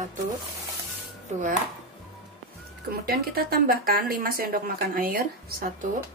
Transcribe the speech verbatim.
Satu, dua. Kemudian kita tambahkan lima sendok makan air. Satu,